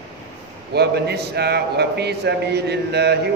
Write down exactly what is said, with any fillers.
wa fi sabilillahi